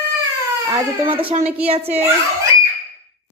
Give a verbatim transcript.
আজ তোমাদের সামনে কি আছে?